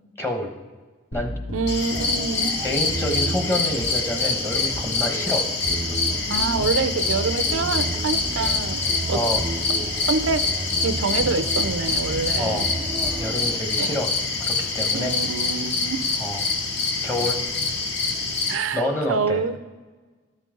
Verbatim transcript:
겨울. 난 음. 개인적인 소견을 얘기하자면 여름이 겁나 싫어. 아, 원래 그 여름을 싫어하니까 어. 선택이 정해져 있었네, 원래. 어, 여름이 되게 싫어. 그렇기 때문에 어, 겨울. 너는 겨울. 어때?